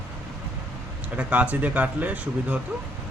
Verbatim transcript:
এটা কাঁচি দিয়ে কাটলে সুবিধা হতো।